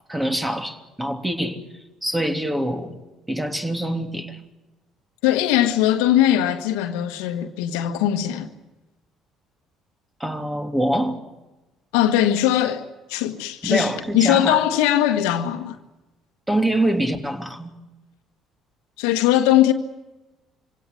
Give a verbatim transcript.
可能少毛病，所以就比较轻松一点。就一年除了冬天以外，基本都是比较空闲。呃，我哦，对，你说出只没有是你说相反，冬天会比较忙吗？冬天会比较忙。所以除了冬天。